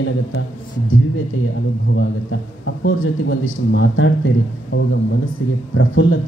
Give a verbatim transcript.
ಏನಾಗುತ್ತಾ ದಿವ್ಯತೆಯ ಅನುಭವ ಆಗುತ್ತಾ. ಅಪ್ಪವ್ರ ಜೊತೆಗೆ ಒಂದಿಷ್ಟು ಮಾತಾಡ್ತೀರಿ, ಅವಾಗ ಮನಸ್ಸಿಗೆ ಪ್ರಫುಲ್ಲತೆ